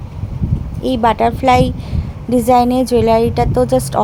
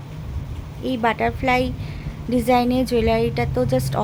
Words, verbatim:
এই বাটারফ্লাই ডিজাইনের জুয়েলারিটা তো জাস্ট